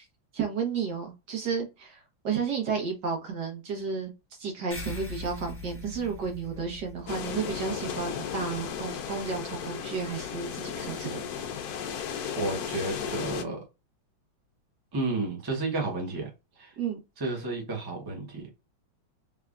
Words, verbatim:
想问你哦，就是我相信你在怡保可能就是自己开车会比较方便，可是如果你有得选的话，你会比较喜欢搭公共交通工具还是自己开车？我觉得，嗯，这是一个好问题啊，嗯这是一个好问题。